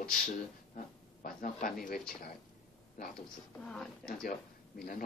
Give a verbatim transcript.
吃，啊，晚上半夜会起来拉肚子，那就闽南